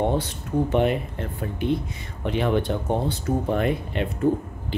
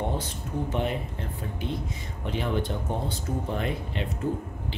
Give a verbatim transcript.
cos two पाई F one T और यहाँ बचा कॉस टू पाई एफ टू